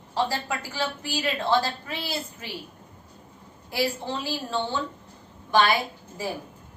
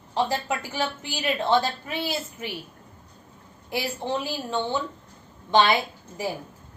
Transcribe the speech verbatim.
of that particular period or that prehistory is only known by them.